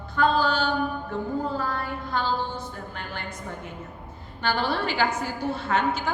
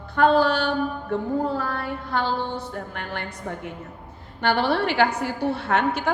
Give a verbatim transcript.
kalem, gemulai, halus, dan lain-lain sebagainya. Nah teman-teman dikasih Tuhan, kita